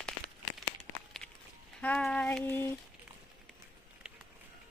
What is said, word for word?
Hai.